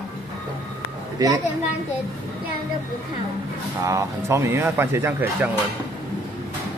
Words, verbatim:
加点番茄酱就不烫了。好，很聪明，因为番茄酱可以降温。